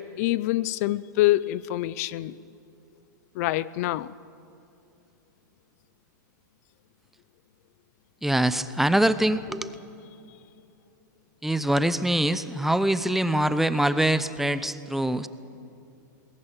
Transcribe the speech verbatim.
even simple information right now. Yes, another thing is worries me is how easily malware, malware spreads through